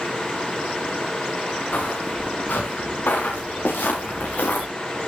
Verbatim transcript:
(no speech)